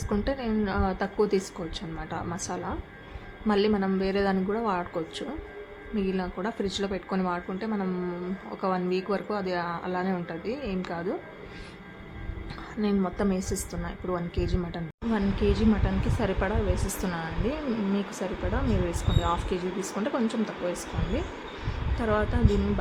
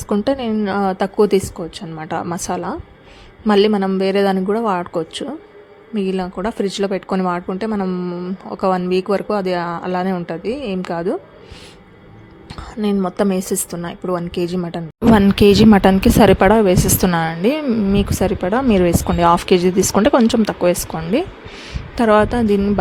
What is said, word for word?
తీసుకుంటే నేను తక్కువ తీసుకోవచ్చు అనమాట మసాలా. మళ్ళీ మనం వేరే దానికి కూడా వాడుకోవచ్చు. మిగిలిన కూడా ఫ్రిడ్జ్లో పెట్టుకొని వాడుకుంటే మనం ఒక వన్ వీక్ వరకు అది అలానే ఉంటుంది, ఏం కాదు. నేను మొత్తం వేసిస్తున్నా ఇప్పుడు one KG mutton one KG మటన్కి సరిపడా వేసిస్తున్నానండి. మీకు సరిపడా మీరు వేసుకోండి. హాఫ్ కేజీ తీసుకుంటే కొంచెం తక్కువ వేసుకోండి. తర్వాత దీన్ని